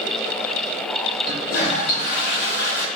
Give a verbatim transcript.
(no speech)